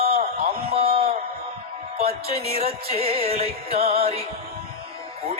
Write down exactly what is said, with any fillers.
அம்மா பச்சை நிறச்சேலைக்காரி